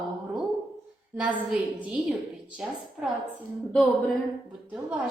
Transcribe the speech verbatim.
гру назви дію під час праці. Добре. Будьте уважні.